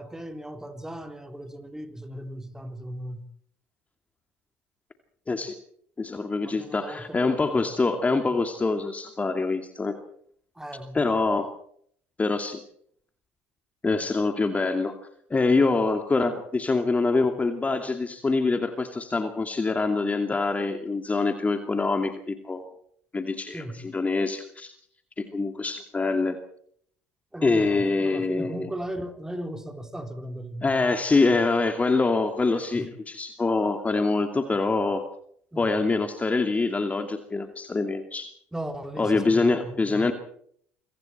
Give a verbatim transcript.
Kenya o Tanzania, quelle zone lì bisognerebbe visitarle secondo me. Eh sì, mi sa proprio che ci sta. È un po' costoso, è un po' costoso il safari, ho visto, eh. Eh, Però, però sì, deve essere proprio bello. E io ancora, diciamo che non avevo quel budget disponibile, per questo stavo considerando di andare in zone più economiche, tipo, come dicevo, sì, l'Indonesia, che comunque sono belle. E comunque l'aereo, l'aereo costa abbastanza per andare lì. Eh sì, eh, vabbè, quello, quello sì, non ci si può fare molto, però poi almeno stare lì, l'alloggio ti viene a costare meno. No, lì Ovvio, si bisogna, bisogna,